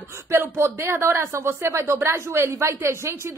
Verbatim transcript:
Pelo poder da oração, você vai dobrar joelho e vai ter gente